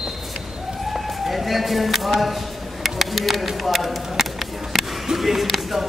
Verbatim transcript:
And then here in touch, over here as well. Basically stuff